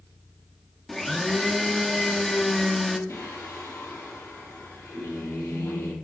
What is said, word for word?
(no speech)